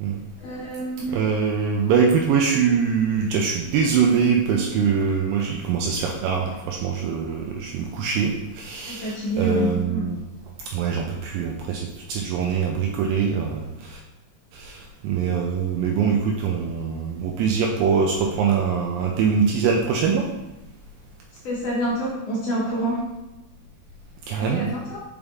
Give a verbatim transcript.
Euh, bah écoute, ouais, je suis, tiens, je suis désolé parce que moi, il commence à se faire tard. Franchement, je, je vais me coucher. Fatigué, ouais. Euh, ouais, j'en peux plus. Après cette- toute cette journée à bricoler. euh, mais, euh, mais bon, écoute, on- au plaisir pour euh, se reprendre un, un thé ou une tisane prochainement. C'était ça bientôt, on se tient au courant. Allez, à Carrément. bientôt.